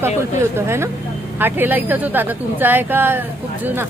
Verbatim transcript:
का कुल्फी होतं है ना? हा ठेला इथंच होता. आता तुमचा आहे का खूप जुना?